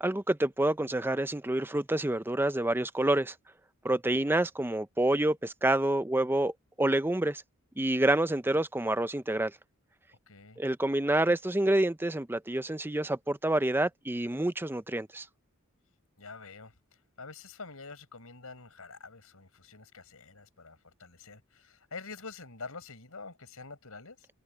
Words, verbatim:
Algo que te puedo aconsejar es incluir frutas y verduras de varios colores, proteínas como pollo, pescado, huevo o legumbres, y granos enteros como arroz integral. Ok. El combinar estos ingredientes en platillos sencillos aporta variedad y muchos nutrientes. Ya veo. A veces familiares recomiendan jarabes o infusiones caseras para fortalecer. ¿Hay riesgos en darlo seguido, aunque sean naturales?